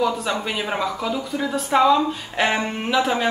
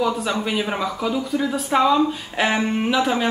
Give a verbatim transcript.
Było to zamówienie w ramach kodu, który dostałam, natomiast